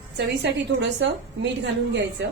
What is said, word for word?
चवीसाठी थोडंसं मीठ घालून घ्यायचं.